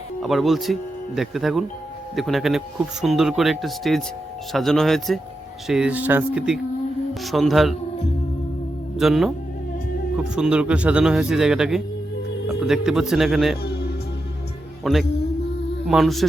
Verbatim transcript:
আবার বলছি দেখতে থাকুন। দেখুন এখানে খুব সুন্দর করে একটা স্টেজ সাজানো হয়েছে সেই সাংস্কৃতিক সন্ধ্যার জন্য। খুব সুন্দর করে সাজানো হয়েছে জায়গাটাকে। আপনি দেখতে পাচ্ছেন এখানে অনেক মানুষের